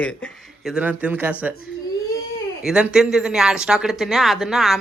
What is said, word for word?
ಇದನ್ನ ತಿನ್ಕಾಸ ಇದನ್ನ ತಿಂದಿದ್ದೀನಿ ಎರಡು ಸ್ಟಾಕ್ ಇಡ್ತೀನಿ ಅದನ್ನ